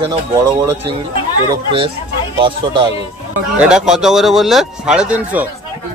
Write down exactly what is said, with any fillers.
বড় বড় চিংড়ি পুরো ফ্রেশ পাঁচশো টাকা করে। এটা কত করে বললে? সাড়ে তিনশো।